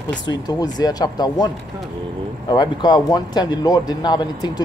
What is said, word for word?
pursuing to Hosea chapter one. Mm-hmm. All right, because one time the Lord didn't have anything to